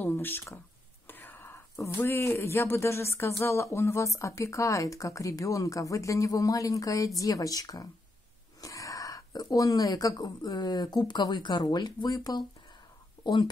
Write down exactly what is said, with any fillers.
солнышко. Вы, я бы даже сказала, он вас опекает как ребенка. Вы для него маленькая девочка. Он как э, кубковый король выпал. Он